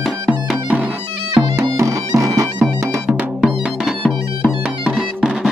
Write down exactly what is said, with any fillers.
(no speech)